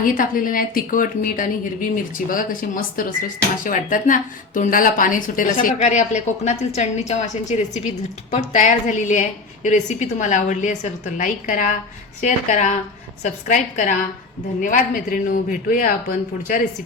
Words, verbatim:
काही टाकलेलं नाही, तिखट मीठ आणि हिरवी मिरची. बघा कसे मस्त रसरशीत मासे वाटतात ना, तोंडाला पाणी सुटेल. अशा प्रकारे आपल्या कोकणातील चटणीच्या माशांची रेसिपी झटपट तयार झालेली आहे. ही रेसिपी तुम्हाला आवडली असेल तर लाईक करा, शेअर करा, सबस्क्राईब करा. धन्यवाद मैत्रिणींनो. भेटूया आपण पुढच्या रेसिपी.